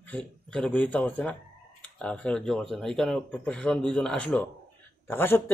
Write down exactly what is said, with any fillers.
এখানে গ্রহীতা করছে না, আর জোর করছে না। এখানে প্রশাসন দুইজন আসলো, থাকা সত্ত্বেও